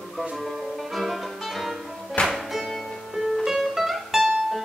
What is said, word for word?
(no speech)